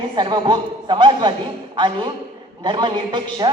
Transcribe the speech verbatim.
सर्वभूत समाजवादी आणि धर्मनिरपेक्ष